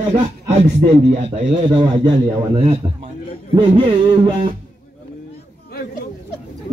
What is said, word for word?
Eka accident yata ile itawa ajali ya wanayata. Ndio ewa